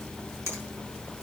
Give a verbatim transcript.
(no speech)